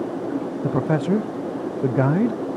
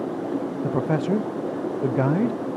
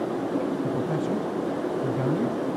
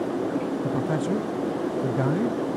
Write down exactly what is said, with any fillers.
The professor, the guide,